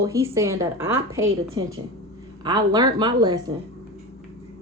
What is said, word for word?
He's saying that I paid attention. I learned my lesson.